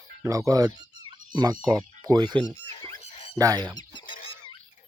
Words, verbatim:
เราก็มากอบโกยขึ้นได้ครับ